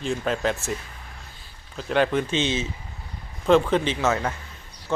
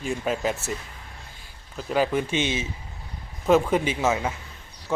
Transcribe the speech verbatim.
ยืนไปแปดสิบก็จะได้พื้นที่เพิ่มขึ้นอีกหน่อยนะก็